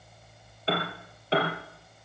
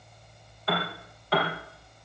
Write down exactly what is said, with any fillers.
(no speech)